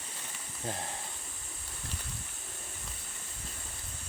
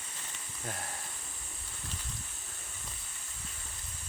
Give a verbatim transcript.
자.